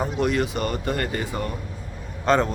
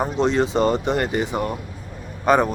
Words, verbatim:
광고에 이어서 어떤 에 대해서 알아보겠습니다.